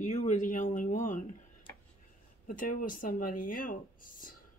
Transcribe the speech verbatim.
You were the only one. But there was somebody else.